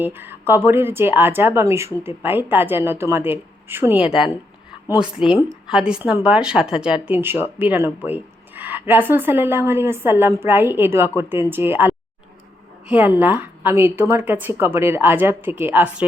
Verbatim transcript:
কবরের যে আযাব আমি শুনতে পাই তা যেন তোমাদের শুনিয়ে দেন। মুসলিম হাদিস নাম্বার সাত হাজার তিনশো বিরানব্বই। রাসূল সাল্লাল্লাহু আলাইহি ওয়াসাল্লাম প্রায় এই দোয়া করতেন যে, হে আল্লাহ, আমি তোমার কাছে কবরের আযাব থেকে আশ্রয়